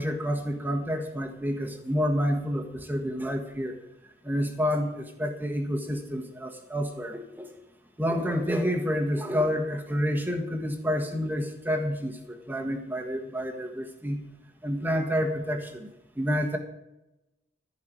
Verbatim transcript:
cosmic context might make us more mindful of preserving life here and respond respecting ecosystems else- elsewhere. Long-term thinking for interstellar exploration could inspire similar strategies for climate, biodi- biodiversity, and planetary protection. Humanity